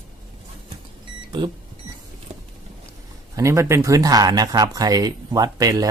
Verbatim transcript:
ปึ๊บอันนี้มันเป็นพื้นฐานนะครับใครวัดเป็นแล้ว